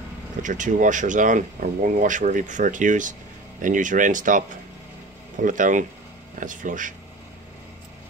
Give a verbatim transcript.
Put your two washers on, or one washer, whatever you prefer to use. Then use your end stop, pull it down, and it's flush.